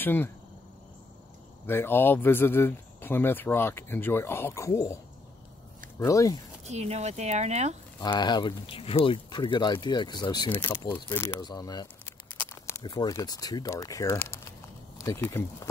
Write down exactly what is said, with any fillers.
They all visited Plymouth Rock. Enjoy. Oh, cool. Really? Do you know what they are now? I have a really pretty good idea because I've seen a couple of videos on that. Before it gets too dark here, I think you can